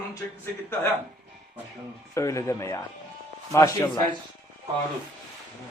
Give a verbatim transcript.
Onun çektiyse gitti ayağım. Öyle deme ya. Maşallah. Faruk.